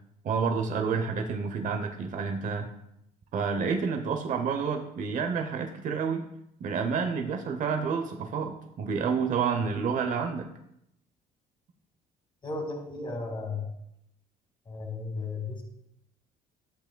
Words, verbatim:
وأنا برضه أسأله إيه الحاجات المفيدة عندك اللي اتعلمتها. فلقيت إن التواصل عن بعد دوت بيعمل حاجات كتير قوي، من أمان إن بيحصل فعلا تبادل ثقافات، وبيقوي طبعا اللغة اللي عندك. ايوه دي حقيقة. آه،